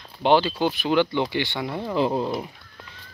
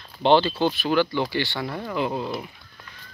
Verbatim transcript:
बहुत ही खूबसूरत लोकेशन है और